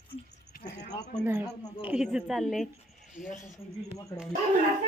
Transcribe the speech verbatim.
तिचं चाललंय